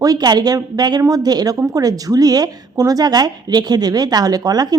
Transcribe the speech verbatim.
ওই ক্যারি ব্যাগের মধ্যে এরকম করে ঝুলিয়ে কোনো জায়গায় রেখে দেবে, তাহলে কলা